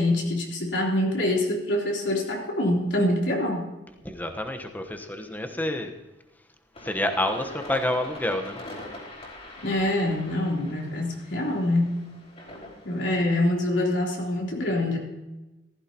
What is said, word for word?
gente, que tipo, se tá ruim pra eles, os professores tá como? Tá muito pior. Exatamente, os professores não ia ser... Seria aulas pra pagar o aluguel, né? É, não, é surreal, né? É, é uma desvalorização muito grande.